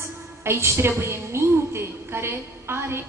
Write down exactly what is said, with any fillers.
aici trebuie minte care are